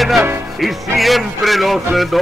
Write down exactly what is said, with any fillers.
y siempre los dos.